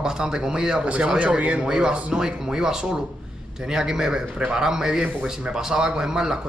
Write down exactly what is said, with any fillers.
bastante comida porque sabía que como iba, no, y como iba solo, tenía que me, prepararme bien porque si me pasaba algo en mal, las cosas